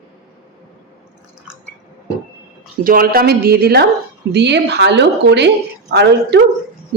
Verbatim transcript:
জলটা আমি দিয়ে দিলাম, দিয়ে ভালো করে আরো একটু